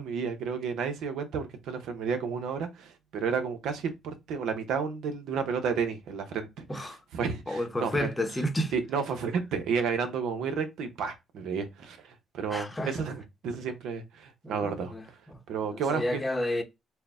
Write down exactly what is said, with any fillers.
mi vida. Creo que nadie se dio cuenta porque estuve en la enfermería como una hora, pero era como casi el porte o la mitad un- del- de una pelota de tenis en la frente. Fue, Oh, fue no, fue, fuerte, sí. sí, no, fue frente. Iba caminando como muy recto y ¡pa! Me pegué. Pero eso, de eso siempre me he No, acordado. bueno, Pero qué eso bueno, ya que queda de